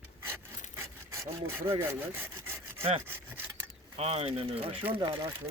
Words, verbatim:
Tam motora gelmez. Heh. Aynen öyle. Ha, şunu da al, ha, şunu.